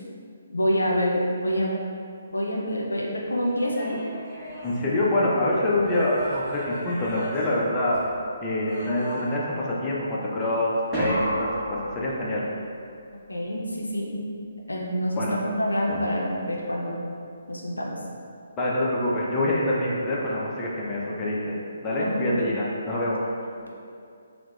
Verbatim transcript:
Voy a ver, voy a voy a ver voy a ver cómo empiezo. ¿En serio? Bueno, a ver si algún día hacemos trekking juntos. Me gustaría, la verdad, eh, tener, tener esos pasatiempos, motocross, trekking, todas esas cosas. Sería genial. Ok, sí, sí. Eh, nos Bueno, estaremos hablando para ver cuándo nos juntamos. dale, no te preocupes. Yo voy a ir también a con la música que me sugeriste. Dale, cuídate, Bueno, Gina. Nos vemos.